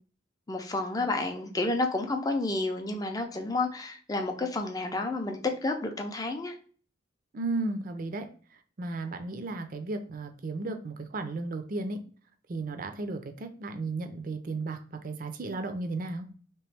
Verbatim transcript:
Một phần á bạn, kiểu là, nó cũng không có nhiều nhưng mà nó cũng, ơ, là một cái phần nào đó mà mình tích góp được trong tháng á. Ừm, hợp lý đấy. Mà bạn nghĩ là cái việc, ờ, kiếm được một cái khoản lương đầu tiên ấy, thì nó đã thay đổi cái cách bạn nhìn nhận về tiền bạc và cái giá trị lao động như thế nào?